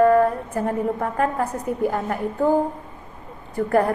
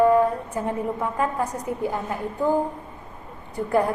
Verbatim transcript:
Jangan dilupakan kasus T B anak itu juga